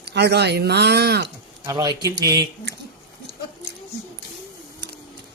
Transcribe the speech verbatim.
อร่อยมากอร่อยกินอีก